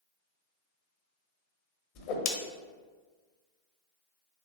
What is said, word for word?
(no speech)